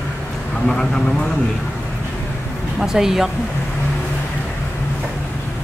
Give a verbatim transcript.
Makan sampai malam ya? Masa iya?